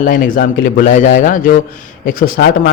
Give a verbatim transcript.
online exam के लिए बुलाया जाएगा, जो एक सौ साठ मार्क्स